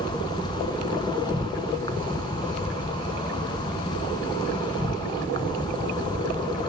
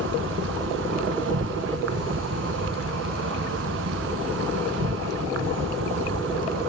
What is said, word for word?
(no speech)